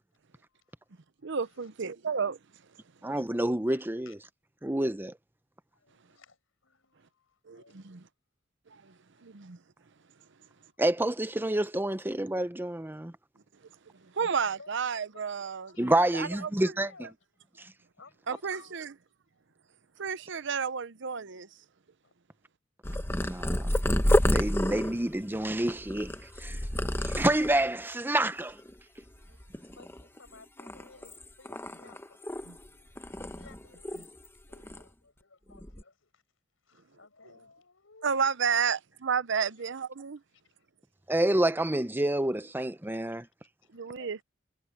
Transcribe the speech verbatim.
You a freak pit. Shut up. I don't even know who Richard is. Who is that? Hey, post this shit on your story and tell everybody to join, man. Oh my god, bro. Brian, you do the same. I'm pretty sure, pretty sure that I want to join this. Nah, they they need to join this shit. Free bad snacker. Oh my bad, my bad, big homie. Hey, like I'm in jail with a saint, man. You is.